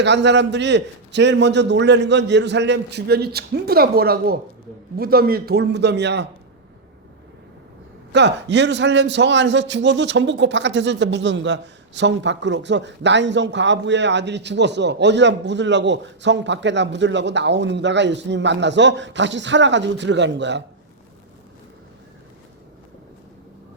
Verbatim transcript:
간 사람들이 제일 먼저 놀라는 건 예루살렘 주변이 전부 다 뭐라고? 무덤이, 돌무덤이야. 그러니까 예루살렘 성 안에서 죽어도 전부 그 바깥에서 묻는 거야. 성 밖으로. 그래서 나인성 과부의 아들이 죽었어. 어디다 묻으려고, 성 밖에다 묻으려고 나오는다가 예수님 만나서 다시 살아가지고 들어가는 거야.